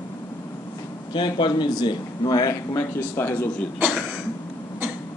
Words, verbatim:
Quem é que pode me dizer, no E R, como é que isso está resolvido?